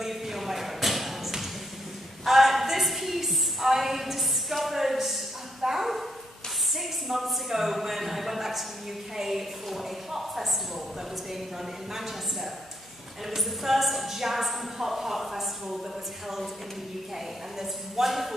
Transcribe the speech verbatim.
You feel my uh, this piece I discovered about six months ago when I went back to the U K for a harp festival that was being run in Manchester. And it was the first jazz and pop harp festival that was held in the U K. And this wonderful